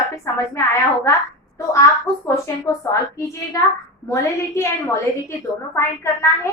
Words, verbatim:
आपके समझ में आया होगा। तो आप उस क्वेश्चन को सॉल्व कीजिएगा। मोलैलिटी एंड मोलैलिटी दोनों फाइंड करना है।